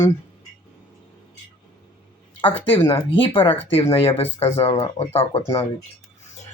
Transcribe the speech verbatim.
активна, гіперактивна, я би сказала. Отак от навіть.